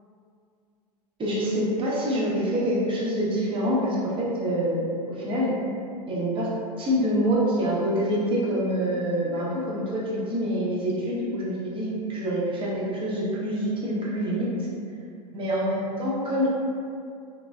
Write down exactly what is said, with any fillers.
Je sais pas si j'aurais fait quelque chose de différent parce qu'en fait, heu, au final, il y a une partie de moi qui a regretté comme, heu, bah, un peu comme toi tu dis mes mes études où je me suis dit que j'aurais pu faire quelque chose de plus utile plus vite. Mais en même temps, comme